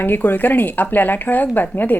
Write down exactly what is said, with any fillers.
कुलकर्णी आपल्याला ठळक बातम्या देत